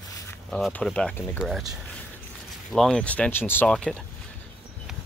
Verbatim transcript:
Uh, I put it back in the garage. Long extension socket.